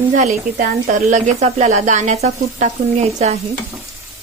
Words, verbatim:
झाले की त्यानंतर लगेच आपल्याला दाण्याचा कूट टाकून घ्यायचा आहे.